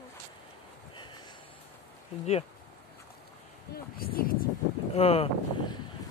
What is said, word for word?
Где? Ну, а.